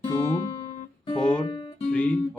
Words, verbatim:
two, four, three